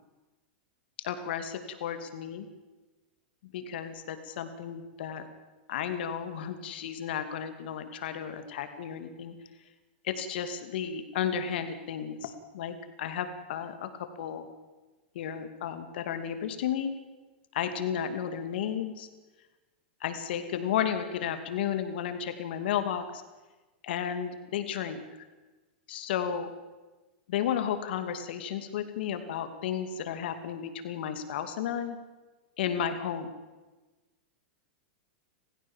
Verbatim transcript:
aggressive towards me because that's something that I know she's not gonna, you know, like, try to attack me or anything. It's just the underhanded things. Like, I have a a couple here, um, that are neighbors to me. I do not know their names. I say good morning or good afternoon and when I'm checking my mailbox, and they drink. So they want to hold conversations with me about things that are happening between my spouse and I in my home.